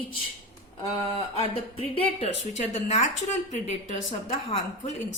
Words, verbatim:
which uh, are the predators, which are the natural predators of the harmful insects.